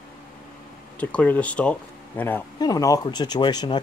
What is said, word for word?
to clear this stalk and out. Kind of an awkward situation. I